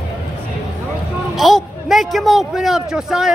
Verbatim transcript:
Oh, make him open up, Josiah.